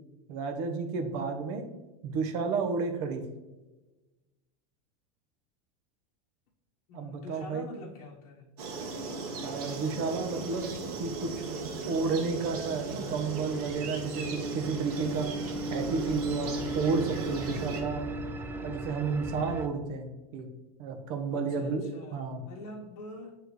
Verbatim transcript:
राजा जी के बाग में दुशाला ओढ़े खड़ी थी। अब बताओ भाई मतलब क्या होता है? दुशाला मतलब कि कुछ ओढ़ने का सा कंबल वगैरह, जैसे कुछ किसी तरीके का ऐसी चीज़ जो आप ओढ़ सकते हो। दुशाला जैसे हम इंसान ओढ़ते हैं कि कंबल या हाँ